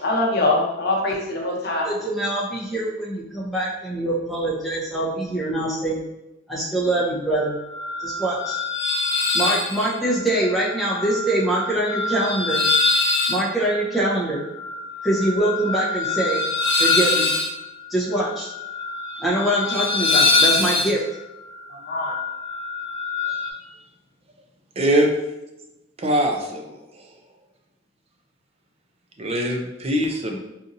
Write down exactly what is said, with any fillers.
I love y'all. All praise to the Most High. Janelle, I'll be here when you come back and you apologize. I'll be here and I'll say, I still love you, brother. Just watch. Mark, mark this day right now. This day, mark it on your calendar. Mark it on your calendar, because he will come back and say, forgive me. Just watch. I know what I'm talking about. That's my gift. If possible, live peaceably.